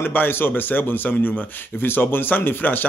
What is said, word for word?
buy so be say bonsam nyuma if it's obonsam ne free